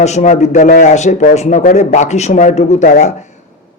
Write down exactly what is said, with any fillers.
সময় বিদ্যালয়ে আসে, পড়াশোনা করে, বাকি সময়টুকু তারা